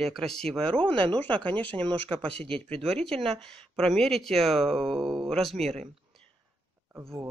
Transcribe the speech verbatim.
красивая, ровная, нужно, конечно, немножко посидеть предварительно, промерить размеры. Вот.